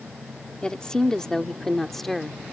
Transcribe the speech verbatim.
Yet it seemed as though he could not stir.